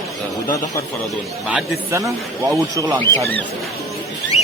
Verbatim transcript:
وده ده فرفرادون بعد السنه واول شغل عند سعد المسافه.